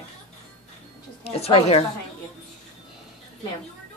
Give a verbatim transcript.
It's right oh, here. It's behind you. Ma'am.